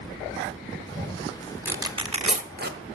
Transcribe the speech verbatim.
(no speech)